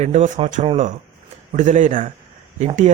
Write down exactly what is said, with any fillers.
రెండవ సంవత్సరంలో విడుదలైన ఎన్టీఆర్